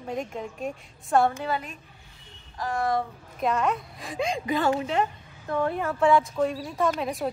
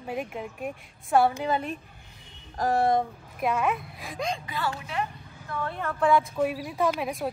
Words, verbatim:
मेरे घर के सामने वाली आ, क्या है ग्राउंड है, तो यहाँ पर आज कोई भी नहीं था। मैंने सोचा